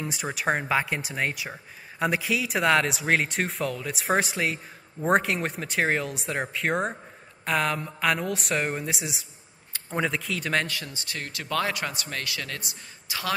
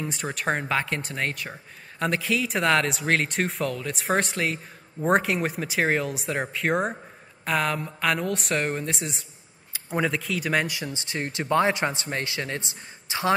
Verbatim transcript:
things to return back into nature. And the key to that is really twofold. It's firstly working with materials that are pure, um, and also, and this is one of the key dimensions to, to biotransformation, it's time